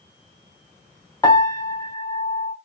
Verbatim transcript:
(no speech)